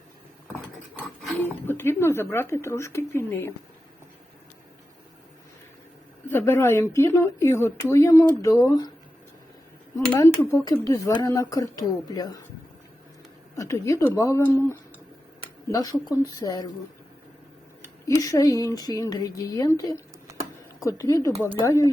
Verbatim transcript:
І потрібно забрати трошки піни. Забираємо піну і готуємо до моменту, поки буде зварена картопля. А тоді додамо нашу консерву. І ще інші інгредієнти, котрі додаю